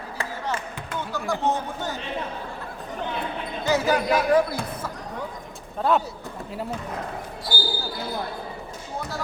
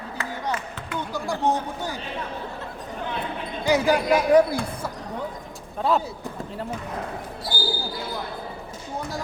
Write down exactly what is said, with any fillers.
Tinira. Tutor na bubo to eh. Eh, gak, gak, please. Sarap. Ina mo.